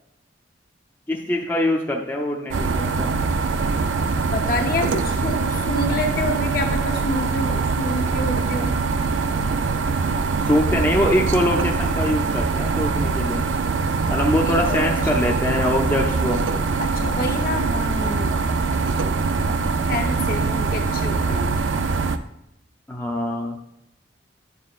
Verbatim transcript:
किस चीज का यूज करते हैं वो उड़ने के लिए? पता नहीं है, कुछ सूंघ लेते होंगे, क्या पता सूंघ सूंघ के उड़ते हो। सूंघते नहीं, वो इकोलोकेशन का यूज करते हैं तो उड़ने के लिए, मतलब वो थोड़ा सेंस कर लेते हैं ऑब्जेक्ट्स को। अच्छा वही ना, सेंस से उनके अच्छे होते हैं। हाँ